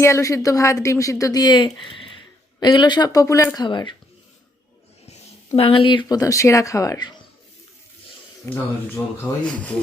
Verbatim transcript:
আলু সিদ্ধ, ভাত, ডিম সিদ্ধ দিয়ে, এগুলো সব পপুলার খাবার, বাঙালির প্রধান সেরা খাবার। জল খাওয়াই